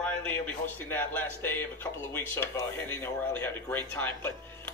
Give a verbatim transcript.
O'Reilly will be hosting that last day of a couple of weeks of uh, Handy O'Reilly. Had a great time. But